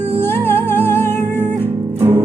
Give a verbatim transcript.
(no speech)